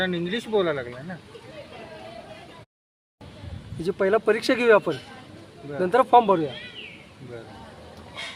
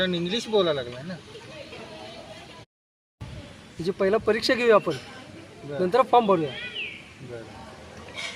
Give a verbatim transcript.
English बोलायला लागला ना. त्याची पहिला परीक्षा घेऊया आपण, नंतर फॉर्म भरूया. बरं.